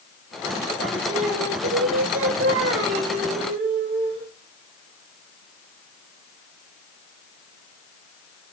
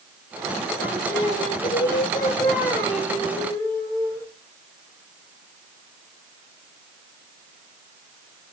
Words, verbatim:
(no speech)